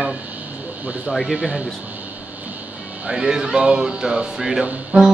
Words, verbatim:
Uh, what is the idea behind this one? Idea is about uh, freedom.